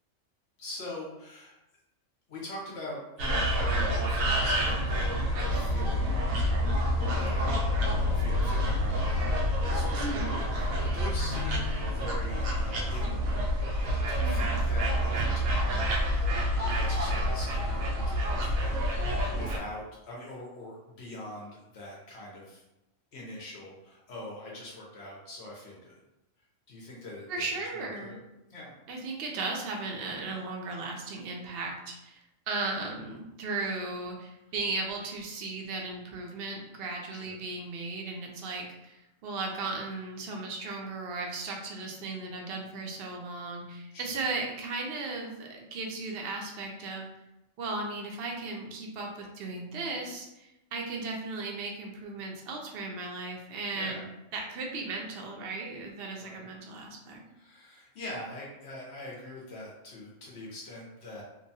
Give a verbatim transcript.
So, we talked about, you know, talking about feelings and and and feeling, you know, how how we feel feeling lonely as we speak. It does seem very, uh, ignorant to think that over time, exercise can make you happier without I mean, or or beyond that kind of initial, "Oh, I just worked out, so I feel good." Do you think that it For that there's more to it? sure. Yeah. I think it does have an a a longer lasting impact, um, through being able to see that improvement gradually Sure. being made, and it's like, "Well, I've gotten so much stronger, or I've stuck to this thing that I've done for so long." And so Sure. it kind of gives you the aspect of, "Well, I mean, if I can keep up with doing this, I can definitely make improvements elsewhere in my life." And Yeah. that could be mental, right? That is like a Right. mental aspect. Yeah, I uh, I agree with that to to the extent that